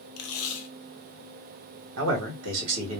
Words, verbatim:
However, they succeeded